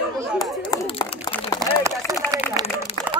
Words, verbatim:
कैसे करेगा?